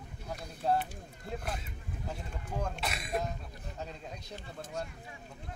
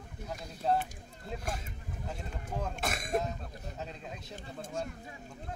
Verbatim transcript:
akan ika klipat, akan ika por, akan ika election, kabanuan,